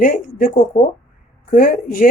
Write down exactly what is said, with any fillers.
de coco que j'ai